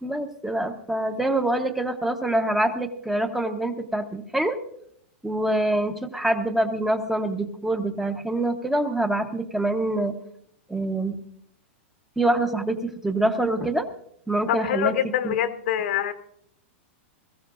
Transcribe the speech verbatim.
بس بقى فزي ما بقولك كده، خلاص انا هبعتلك رقم البنت بتاعت الحنة، ونشوف حد بقى بينظم الديكور بتاع الحنة وكده. وهبعتلك كمان آه، في واحدة صاحبتي فوتوغرافر وكده، ممكن طب حلو اخليها جدا تيجي. بجد.